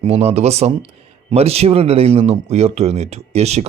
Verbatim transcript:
മൂന്നാം ദിവസം മരിച്ചവരുടെ ഇടയിൽ നിന്നും ഉയർത്തെഴുന്നേറ്റു. യേശു